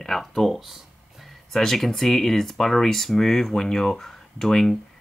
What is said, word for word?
outdoors. So as you can see, it is buttery smooth when you're doing